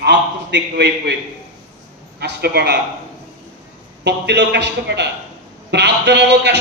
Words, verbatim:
ఆత్మహత్య ఎక్కువైపోయింది. కష్టపడాలి, భక్తిలో కష్టపడాలి, ప్రార్థనలో కష్టపడాలి.